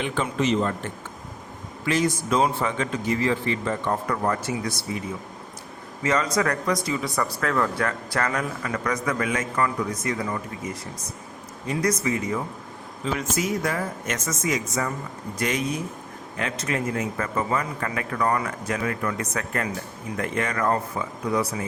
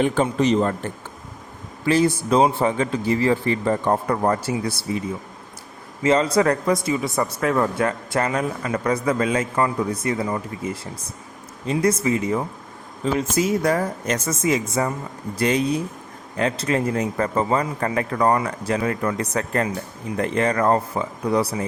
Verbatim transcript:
Welcome to UATech. Please don't forget to give your feedback after watching this video. We also request you to subscribe our ja- channel and press the bell icon to receive the notifications. In this video, we will see the S S C exam J E E Electrical Engineering Paper one conducted on January twenty-second in the year of two thousand eight.